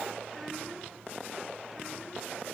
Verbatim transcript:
(no speech)